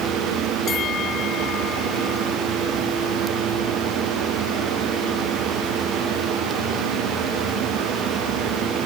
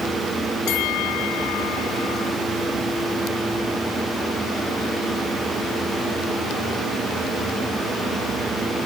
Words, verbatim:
(no speech)